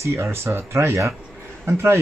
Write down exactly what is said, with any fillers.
C R sa triac. Ang triac